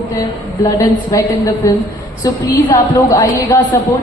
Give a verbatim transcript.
blood and sweat in the film. So please आप लोग आइएगा, support